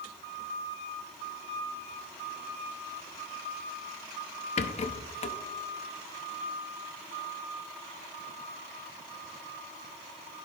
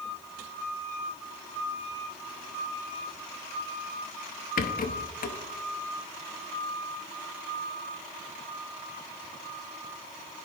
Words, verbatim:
(no speech)